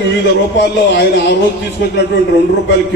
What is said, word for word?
వివిధ రూపాల్లో ఆయన ఆ రోజు తీసుకొచ్చినటువంటి రెండు రూపాయలు